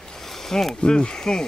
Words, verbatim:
Ну, це ж, ну,